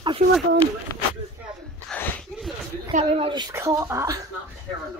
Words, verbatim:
I threw my phone. Can't believe I just caught that.